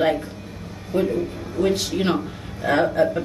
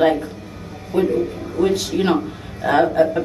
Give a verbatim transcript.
like, which, you know, uh,